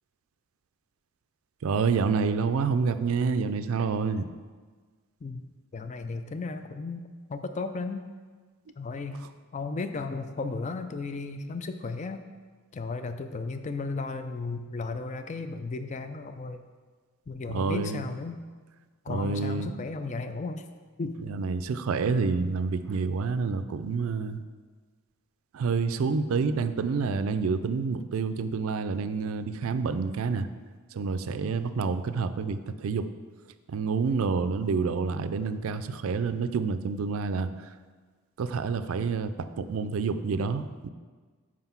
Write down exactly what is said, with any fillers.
Trời ơi, dạo này lâu quá không gặp nha, dạo này sao rồi? Ừ. Dạo này thì tính ra cũng không có tốt lắm. Trời ơi, ông không biết đâu, hôm bữa tôi đi khám sức khỏe á. Trời ơi, là tôi tự nhiên tôi lên lòi lòi đâu ra cái bệnh viêm gan đó ông ơi. Bây giờ không biết Ôi, sao nữa. Còn ông sao, sức ôi, khỏe ông dạo này ổn không? dạo này sức khỏe thì làm việc nhiều quá nên là cũng ờ, hơi xuống tí, đang tính là đang dự tính mục tiêu trong tương lai là đang ờ, đi khám bệnh cái nè, xong rồi sẽ bắt đầu kết hợp với việc tập thể dục, ăn uống đồ nó điều độ lại để nâng cao sức khỏe lên. Nói chung là trong tương lai là có thể là phải ờ, tập một môn thể dục gì đó.